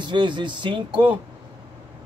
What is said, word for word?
vezes cinco